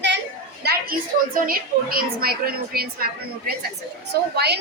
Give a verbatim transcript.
then that yeast also need proteins, micronutrients, macronutrients, et cetera. So why